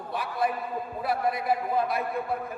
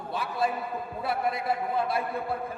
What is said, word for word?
वाक line को पूरा करेगा, धुआं ढाई के ऊपर